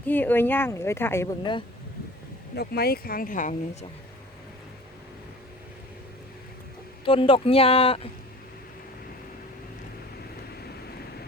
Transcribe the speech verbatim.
ที่เอ้ยย่างนี่เอ้ยถ่ายเบิ่งเด้อดอกไม้ข้างทางนี่จ้ะต้นดอกหญ้า